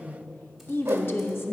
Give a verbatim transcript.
even to his